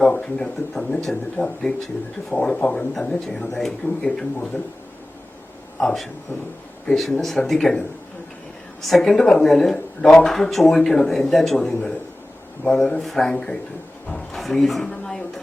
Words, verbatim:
ഡോക്ടറിൻ്റെ അടുത്ത് തന്നെ ചെന്നിട്ട് അപ്ഡേറ്റ് ചെയ്തിട്ട് ഫോളോ അപ്പ് അവിടെ തന്നെ ചെയ്യണതായിരിക്കും ഏറ്റവും കൂടുതൽ ആവശ്യം, പേഷ്യന്റിനെ ശ്രദ്ധിക്കേണ്ടത്. സെക്കൻഡ് പറഞ്ഞാൽ ഡോക്ടർ ചോദിക്കണത് എല്ലാ ചോദ്യങ്ങൾ വളരെ ഫ്രാങ്ക് ആയിട്ട് ഫ്രീസി